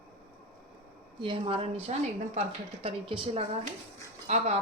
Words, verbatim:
ये हमारा निशान एकदम परफेक्ट तरीके से लगा है। अब आप